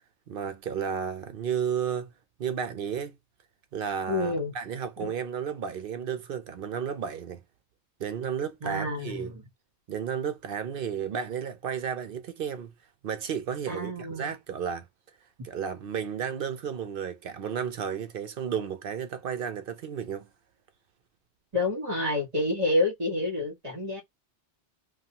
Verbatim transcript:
mà kiểu là như như bạn ấy, ấy là Ừ. bạn ấy học cùng em năm lớp bảy thì em đơn phương cả một năm lớp bảy này, đến năm lớp tám thì À. đến năm lớp tám thì bạn ấy lại quay ra bạn ấy thích em. Mà chị có hiểu cái cảm À. giác kiểu là kiểu là mình đang đơn phương một người cả một năm trời như thế, xong đùng một cái người ta quay ra người ta thích mình không? Đúng rồi, chị hiểu, chị hiểu được cảm giác.